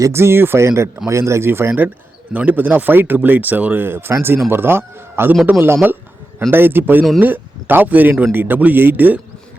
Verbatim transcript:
XUV five hundred Mahindra XUV five hundred இந்த வண்டி பார்த்தீங்கன்னா ஃபைவ் ட்ரிபிள் எயிட்ஸ் ஒரு ஃபேன்சி நம்பர் தான். அது மட்டும் இல்லாமல் ரெண்டாயிரத்தி பதினொன்று டாப் வேரியண்ட் வண்டி டபிள்யூ எயிட்டு